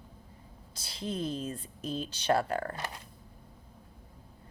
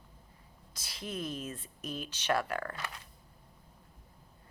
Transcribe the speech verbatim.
tease each other.